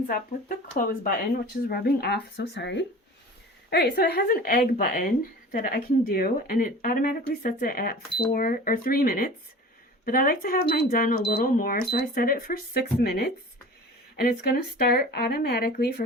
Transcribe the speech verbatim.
up with the close button, which is rubbing off, so sorry. Alright, so it has an egg button that I can do, and it automatically sets it at four or three minutes. But I like to have mine done a little more, so I set it for six minutes. And it's going to start automatically for